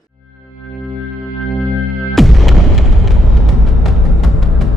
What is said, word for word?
(no speech)